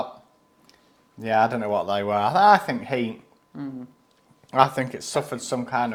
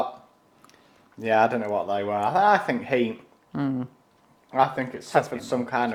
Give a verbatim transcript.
Yeah, I don't know what they were. I think heat. Mm. I think it suffered some kind of